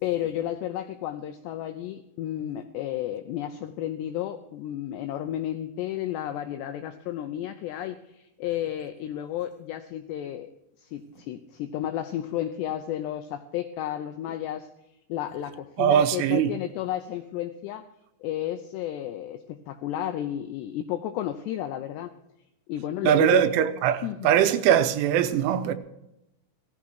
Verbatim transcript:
Pero yo la es verdad que cuando he estado allí mmm, eh, me ha sorprendido mmm, enormemente la variedad de gastronomía que hay. Eh, y luego ya si, te, si, si, si tomas las influencias de los aztecas, los mayas, la, la cocina oh, sí. que tiene toda esa influencia es eh, espectacular y, y, y poco conocida, la verdad. Y bueno, la verdad es que parece que así es, ¿no? Pero